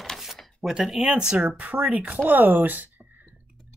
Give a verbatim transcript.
with an answer pretty close